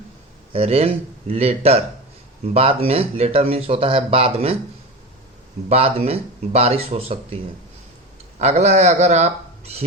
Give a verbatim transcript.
Rain letter, बाद में, letter means होता है बाद में, बाद में बारिश हो सकती है। अगला है अगर आप